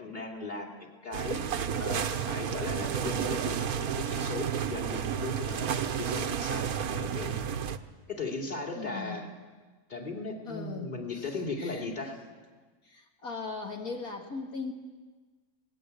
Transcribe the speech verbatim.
đang làm những cái, ờ, phải gọi là làm chung với chỉ số kinh doanh nghiên cứu trong insight. Cái từ insight đó Trà Ừm. Trà biết nó Ừ. mình dịch ra tiếng Việt nó là gì ta? Ờ, hình như là thông tin